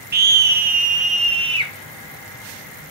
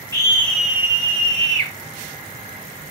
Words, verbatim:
(no speech)